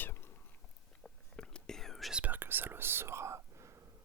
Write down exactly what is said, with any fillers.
Et euh, j'espère que ça le sera